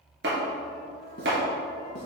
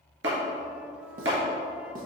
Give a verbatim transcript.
(no speech)